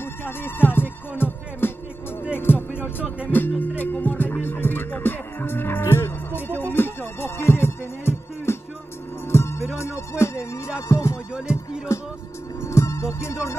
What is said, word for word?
Muchas de esas desconocer, mete contexto, pero yo te meto tres como reviento el pico que, que te humillo. Vos querés tener este brillo, pero no puedes. Mira cómo yo le tiro dos, doscientos